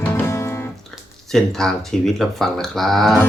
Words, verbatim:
เส้นทางชีวิตรับฟังนะครับ